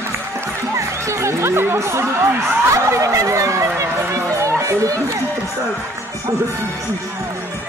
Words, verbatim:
Et le saut de plus. Ah, sur le plus petit comme ça. Sur le plus petit.